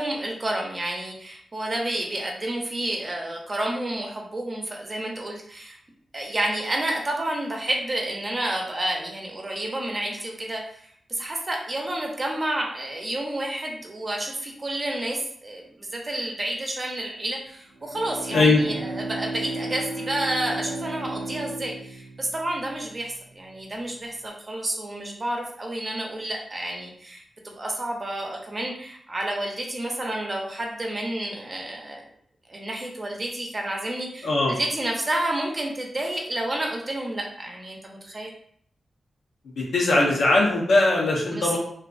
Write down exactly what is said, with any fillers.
الكرم، يعني هو ده بي بيقدّموا فيه آآ كرمهم وحُبّهم، فزي ما أنت قُلت. يعني أنا طبعًا باحب إن أنا أبقى يعني قريّبة من عيلتي وكده، بس حاسة يالّا نتجمّع يوم واحد وأشوف فيه كل الناس، بالذات البعيدة شوية من العيلة، وخلاص أيوه. يعني ب بقية أجازتي بقى أشوف أنا هاقضّيها إزاي. بس طبعًا ده مش بيحصل، يعني ده مش بيحصل خالص، ومش باعرف أوي إن أنا أقول لأ، يعني بتبقى صعبة كمان على والدتي مثلًا لو حد من آآ ناحية والدتي كان عازمني، آه. والدتي نفسها ممكن تتضايق لو أنا قُلت لهم لأ، يعني أنت متخيّل؟ بتزعل زعلهم بقى علشان بالض طبعًا